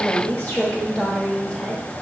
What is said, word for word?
Stroking diary intent.